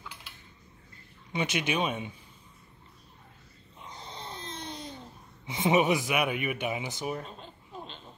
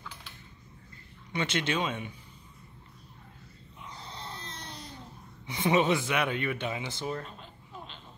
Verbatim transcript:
What you doing? What was that? Are you a dinosaur?